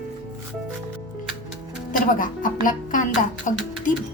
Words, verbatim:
तर बघा आपला कांदा अगदी